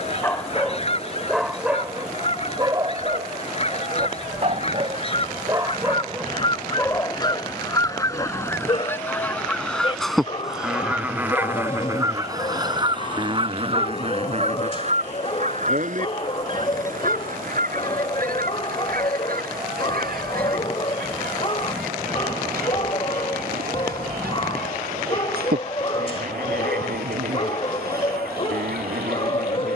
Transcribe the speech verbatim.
(no speech)